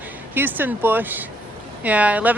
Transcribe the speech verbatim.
Houston Bush. Yeah, eleven